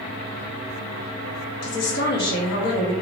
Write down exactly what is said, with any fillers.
It's astonishing how little we